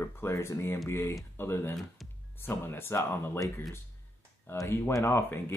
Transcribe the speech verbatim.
players in the N B A other than someone that's not on the Lakers. Uh, he went off and